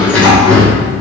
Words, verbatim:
(no speech)